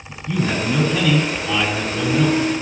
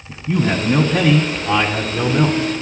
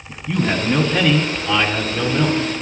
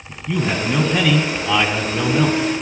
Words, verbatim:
You have no penny, I have no milk.